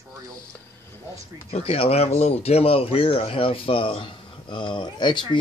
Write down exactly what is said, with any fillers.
Okay, I'm gonna have a little demo here. I have uh, uh, X B